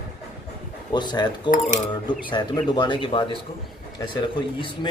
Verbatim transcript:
और शहद को शहद में डुबाने के बाद इसको ऐसे रखो। इसमें